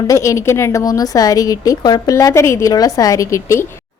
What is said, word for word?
കൊണ്ട് എനിക്ക് രണ്ട് മൂന്ന് സാരി കിട്ടി. കുഴപ്പമില്ലാത്ത രീതിയിലുള്ള സാരി കിട്ടി.